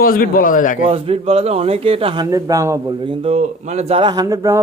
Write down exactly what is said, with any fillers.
ক্রসবিট বলা যায়, ক্রসবিট বলা যায়। অনেকে এটা হান্ড্রেড ব্রাহ্মা বলবে, কিন্তু মানে যারা হান্ড্রেড ব্রাহ্মা